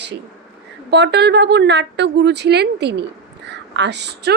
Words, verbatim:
পটলবাবুর নাট্যগুরু ছিলেন তিনি। আশ্চর্য